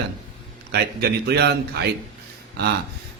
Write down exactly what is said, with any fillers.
Kahit ganito yan, kahit ah,